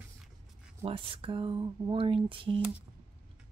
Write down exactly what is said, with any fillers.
Wasco warranty.